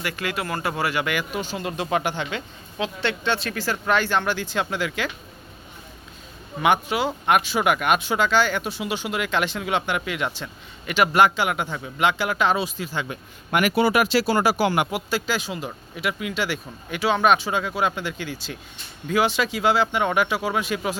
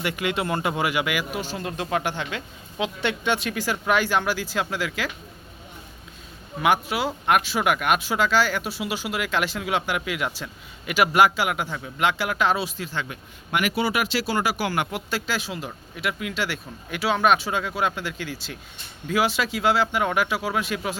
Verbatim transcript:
দেখলেই তো মনটা ভরে যাবে, এত সুন্দর দোপাট্টা থাকবে। প্রত্যেকটা থ্রি পিসের প্রাইস আমরা দিচ্ছি আপনাদেরকে মাত্র আটশো টাকা। আটশো টাকায় এত সুন্দর সুন্দর এই কালেকশনগুলো আপনারা পেয়ে যাচ্ছেন। এটা ব্ল্যাক কালারটা থাকবে, ব্ল্যাক কালারটা আরও অস্থির থাকবে, মানে কোনোটার চেয়ে কোনোটা কম না, প্রত্যেকটাই সুন্দর। এটার প্রিন্টটা দেখুন, এটাও আমরা আটশো টাকা করে আপনাদেরকে দিচ্ছি। ভিউয়ার্সরা কীভাবে আপনারা অর্ডারটা করবেন সেই প্রসেস